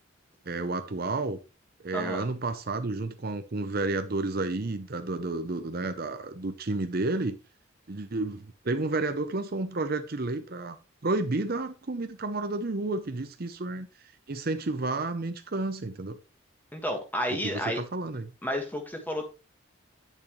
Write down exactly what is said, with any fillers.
é, o atual, é, Aham. ano passado, junto com, com vereadores aí da, do, do, do, né, da- do time dele, de- teve um vereador que lançou um projeto de lei para proibir dar comida para morador de rua, que diz que isso é incentivar a mendicância, entendeu? Então, O que aí, você está aí, falando aí. mas foi o que você falou